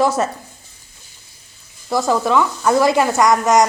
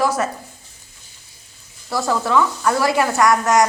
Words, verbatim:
தோசை தோசை ஊற்றுறோம். அது வரைக்கும் அந்த சா அந்த